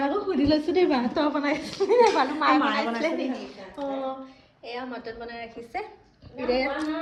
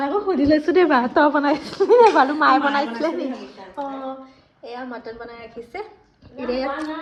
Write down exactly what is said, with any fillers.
আকৌ সুধি লৈছোঁ দেই বা তই বনাইছিলি নে বাৰু মায়ে বনাইছিলে নি অঁ এয়া মটন বনাই ৰাখিছে